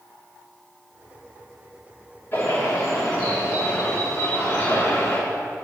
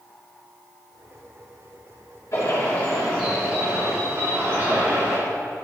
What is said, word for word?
(no speech)